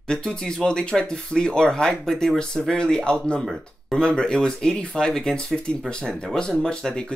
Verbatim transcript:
The Tutsis, well, they tried to flee or hide, but they were severely outnumbered. Remember, it was eighty-five against fifteen percent. There wasn't much that they could